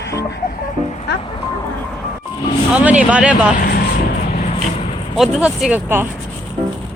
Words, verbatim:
어? 어머니 말해봐. 어디서 찍을까?